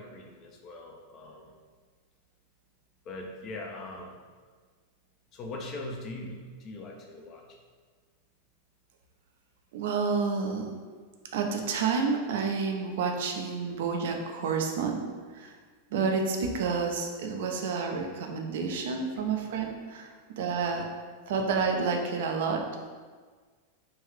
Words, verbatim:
reading as well. Um, but yeah, um, so what shows do you do you like to watch? Well, at the time I'm watching BoJack Horseman, but it's because it was a recommendation from a friend that thought that I'd like it a lot.